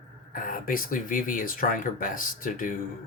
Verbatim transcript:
Uh, basically, Vivi is trying her best to do